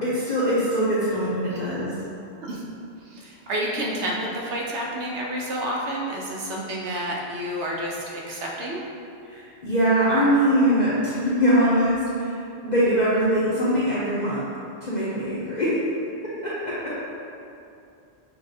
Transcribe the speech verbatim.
It still it still gets going, it does. Are you content with the fights happening every so often? Is this something that you are just accepting? Yeah, I mean, to be honest, they do everything something every month to make me angry.